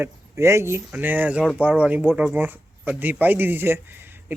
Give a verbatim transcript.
Wei ગઈ અને જળ પાડવાની બોટલ પણ અડધી પાઈ દીધી છે।